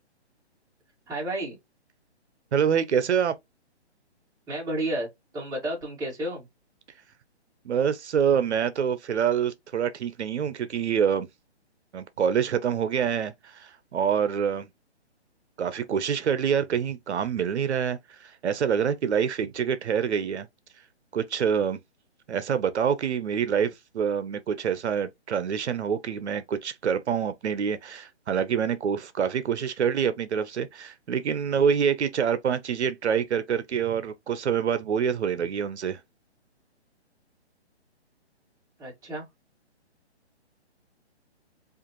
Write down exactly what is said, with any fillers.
हाय भाई। हेलो भाई, कैसे हो आप? मैं बढ़िया। तुम बताओ, तुम कैसे हो? बस अ, मैं तो फिलहाल थोड़ा ठीक नहीं हूँ क्योंकि अ, अब कॉलेज खत्म हो गया है। और अ, काफी कोशिश कर ली यार, कहीं काम मिल नहीं रहा है। ऐसा लग रहा है कि लाइफ एक जगह ठहर गई है। कुछ अ, ऐसा बताओ कि मेरी लाइफ में कुछ ऐसा ट्रांजिशन हो कि मैं कुछ कर पाऊँ अपने लिए। हालांकि मैंने को, काफी कोशिश कर ली अपनी तरफ से, लेकिन वही है कि चार पांच चीजें ट्राई कर करके और कुछ समय बाद बोरियत होने लगी है उनसे। अच्छा।